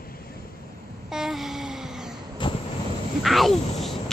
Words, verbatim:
Ay!